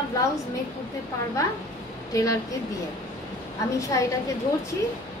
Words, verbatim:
Blouse make করতে পারবা টেলারকে দিয়ে। আমি শাড়িটাকে ধরছি,